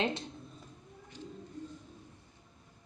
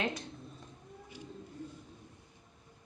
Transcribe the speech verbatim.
it.